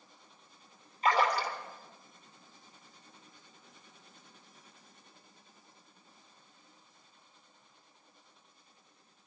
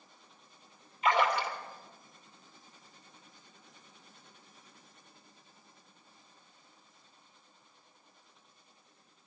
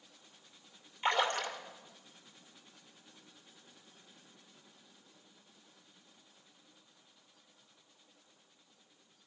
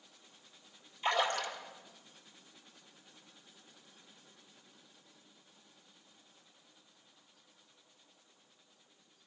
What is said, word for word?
(no speech)